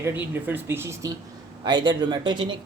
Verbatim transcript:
तीन different species थी, either रोमेटोजेनिक